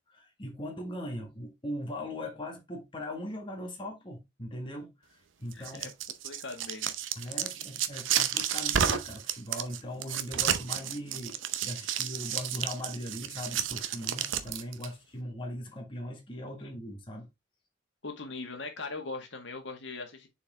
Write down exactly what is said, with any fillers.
E quando ganha, o, o valor é quase para um jogador só, pô, entendeu? Então, É complicado mesmo. né, é, é complicado demais, cara, futebol. Então, hoje em dia eu gosto mais de, de assistir, eu gosto do Real Madrid ali, sabe? Do Portimonense também, gosto de assistir uma Liga dos Campeões, que é outro nível, sabe? Outro nível, né? Cara, eu gosto também. Eu gosto de assistir